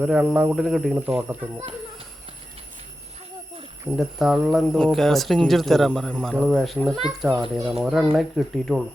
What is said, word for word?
ഒരു എണ്ണാങ്കുട്ടിനെ കിട്ടിയിരുന്നു തോട്ടത്തുനിന്ന്. എൻ്റെ തള്ളെന്തോ വിഷമിട്ട് ചാടിയതാണ്. ഒരെണ്ണേ കിട്ടിയിട്ടുള്ളൂ.